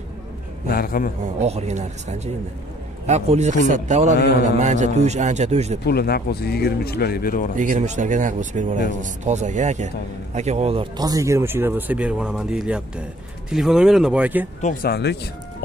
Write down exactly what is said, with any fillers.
Narximi? Ha, oxirgi narxi qancha endi? Ha, qo'lingizni qisatda oladigan odam, ancha to'sh, ancha to'sh deb. Puli naq bo'lsa yigirma uch larga berib yuboramiz. yigirma uch larga naq bo'lsa berib yuborasiz. Tozaga aka. Aka hozir toza yigirma uch lar bo'lsa berib yuboraman deyilyapti. Telefon nomeringiz bor aka? to'qsonlik